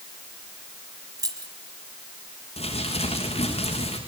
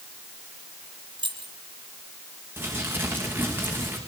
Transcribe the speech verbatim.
(no speech)